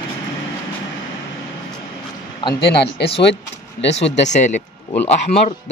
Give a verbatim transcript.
عندنا الاسود الاسود ده سالب، والاحمر